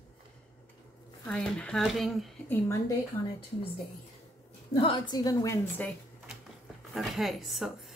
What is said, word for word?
I am having a Monday on a Tuesday. No, it's even Wednesday. Okay, so